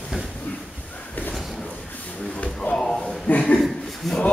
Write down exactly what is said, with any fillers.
Oh.